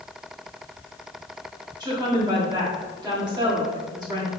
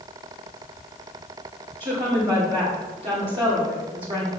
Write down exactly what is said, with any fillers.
She'll come in by the back, down the cellar way, that's right.